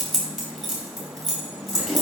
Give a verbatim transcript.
(no speech)